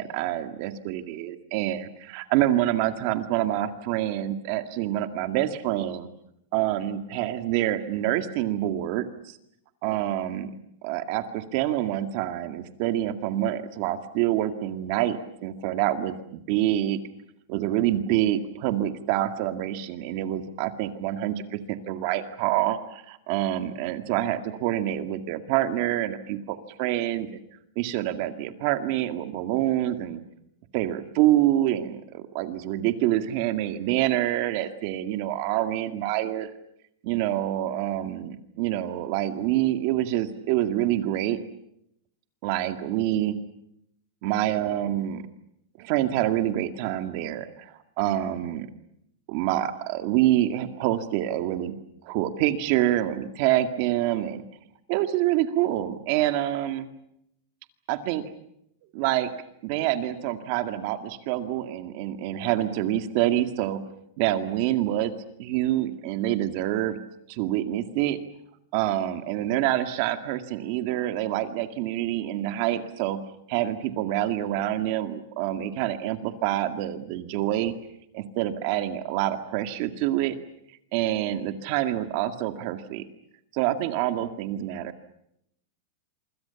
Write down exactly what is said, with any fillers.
I that's what it is, and I remember one of my times, one of my friends, actually one of my best friend, um, passed their nursing boards, um, uh, after failing one time and studying for months while still working nights, and so that was big. It was a really big public style celebration, and it was, I think, one hundred percent the right call. Um, and so I had to coordinate with their partner and a few close friends, and we showed up at the apartment with balloons and favorite food and uh, like this ridiculous handmade banner that said, you know, R N Meyer, you know, um, you know, like we, it was just, it was really great. Like we, my um friends had a really great time there. Um, my we had posted a really cool picture when we tagged them, and it was just really cool. And um, I think like they had been so private about the struggle and, and, and having to restudy, so that win was huge and they deserved to witness it. Um, and then they're not a shy person either. They like that community and the hype. So having people rally around them, um, it kind of amplified the the joy instead of adding a lot of pressure to it. And the timing was also perfect. So I think all those things matter.